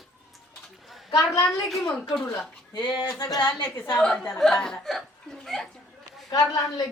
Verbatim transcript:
कारला आणले की मग कडूला हे सगळं आणले की सामान त्याला खायला कारला आणले